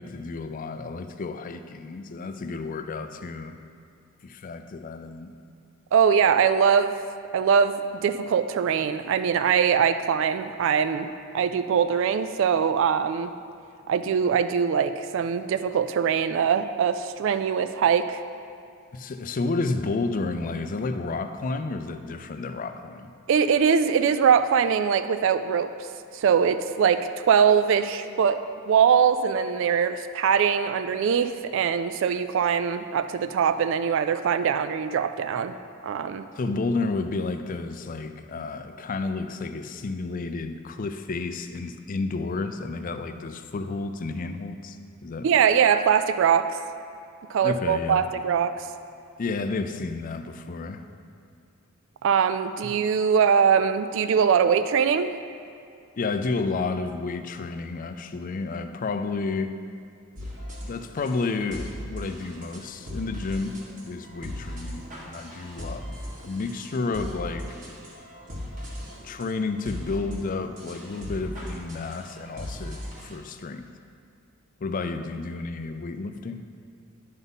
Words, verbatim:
to do a lot. I like to go hiking, so that's a good workout too. If you factor that in. Oh yeah, I love I love difficult terrain. I mean, I I climb. I'm I do bouldering, so um, I do I do like some difficult terrain, a, a strenuous hike. So, so what is bouldering like? Is it like rock climbing, or is that different than rock climbing? It, it is it is rock climbing, like without ropes. So it's like twelve-ish foot walls, and then there's padding underneath, and so you climb up to the top, and then you either climb down or you drop down. Um, so bouldering would be like those, like uh, kind of looks like a simulated cliff face in, indoors, and they got like those footholds and handholds. Is that yeah, yeah, plastic rocks, colorful okay, yeah. plastic rocks. Yeah, they've seen that before. Um, do you um, do you do a lot of weight training? Yeah, I do a lot of weight training actually. I probably that's probably what I do most in the gym is weight training. And I do a lot, a mixture of like training to build up like a little bit of lean mass and also for strength. What about you? Do you do any weightlifting?